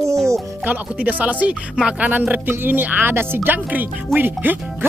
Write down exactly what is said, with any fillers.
Oh, kalau aku tidak salah sih, makanan reptil ini ada si jangkrik. Wih, eh,